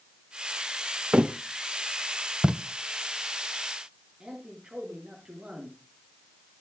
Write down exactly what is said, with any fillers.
Anthony told me not to run.